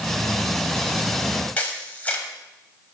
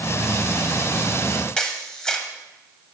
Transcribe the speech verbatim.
(no speech)